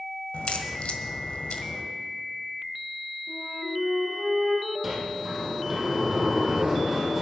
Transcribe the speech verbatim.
(no speech)